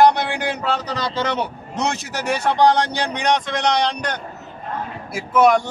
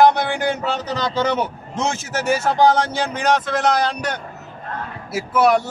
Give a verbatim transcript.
යාම වෙනුවෙන් ප්‍රාර්ථනා කරමු. දූෂිත දේශපාලඥයන් විනාශ වෙලා යන්න එක්කෝ